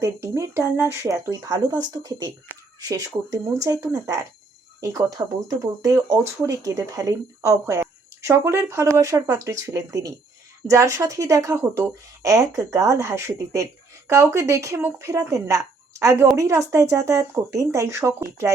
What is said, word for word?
ডিমের ডালনা সে এতই ভালোবাসত খেতে, শেষ করতে মন চাইতো না তার। এই কথা বলতে বলতে অঝরে কেঁদে ফেলেন অভয়া। সকলের ভালোবাসার পাত্রী ছিলেন তিনি, যার সাথেই দেখা হতো এক গাল হাসি দিতেন, কাউকে দেখে মুখ ফেরাতেন না। আগে ওরই রাস্তায় যাতায়াত করতেন, তাই সকলেই প্রায়